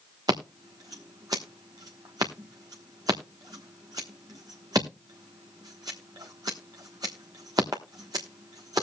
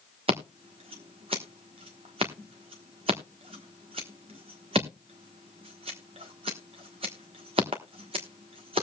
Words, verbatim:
(no speech)